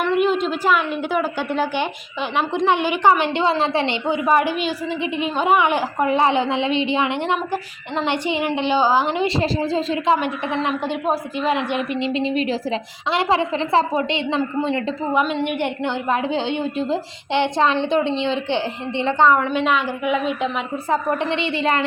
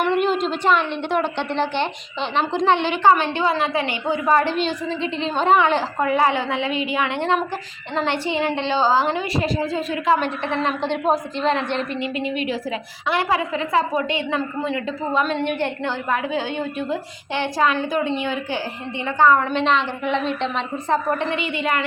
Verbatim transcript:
നമ്മളൊരു യൂട്യൂബ് ചാനലിൻ്റെ തുടക്കത്തിലൊക്കെ നമുക്കൊരു നല്ലൊരു കമൻറ്റ് വന്നാൽ തന്നെ ഇപ്പോൾ ഒരുപാട് വ്യൂസ് ഒന്നും കിട്ടിയില്ലെങ്കിൽ ഒരാൾ കൊള്ളാലോ നല്ല വീഡിയോ ആണെങ്കിൽ നമുക്ക് നന്നായി ചെയ്യുന്നുണ്ടല്ലോ അങ്ങനെ വിശേഷങ്ങൾ ചോദിച്ചാൽ ഒരു കമൻറ്റ് ഇട്ടാൽ തന്നെ നമുക്കതൊരു പോസിറ്റീവ് എനർജിയാണ് പിന്നെയും പിന്നെയും വീഡിയോസ് ഇടാം. അങ്ങനെ പരസ്പരം സപ്പോർട്ട് ചെയ്ത് നമുക്ക് മുന്നോട്ട് പോകാമെന്ന് വിചാരിക്കുന്ന ഒരുപാട് യൂട്യൂബ് ചാനൽ തുടങ്ങിയവർക്ക് എന്തെങ്കിലുമൊക്കെ ആവണമെന്ന് ആഗ്രഹമുള്ള വീട്ടമ്മമാർക്ക് ഒരു സപ്പോർട്ട് എന്ന രീതിയിലാണ്